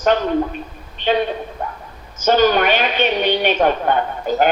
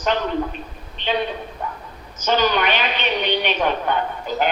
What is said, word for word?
सब सब माया के मिलने का उपाय है।